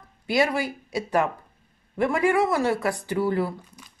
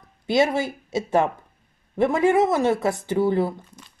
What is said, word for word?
Первый этап. В эмалированную кастрюлю